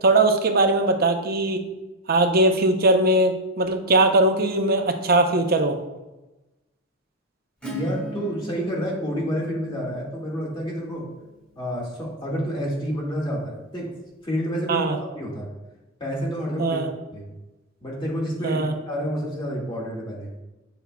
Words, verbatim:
थोड़ा उसके बारे में बता कि आगे फ्यूचर में मतलब क्या करूँ कि मैं अच्छा फ्यूचर हो। यार तू सही कर रहा है, कोडिंग वाले फील्ड में जा रहा है, तो मेरे को लगता है कि तेरे को आ, सो, अगर तू एस डी बनना चाहता है, देख फील्ड में से कोई मतलब हाँ नहीं होता, पैसे तो हर जगह मिल हाँ जाते हैं, बट तेरे को जिस फील्ड में हाँ। जा रहा है वो सबसे ज्यादा इंपॉर्टेंट है पहले।